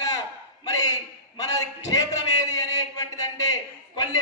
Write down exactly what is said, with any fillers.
మరి మన క్షేత్రం ఏది అనేటువంటిదంటే కొల్లి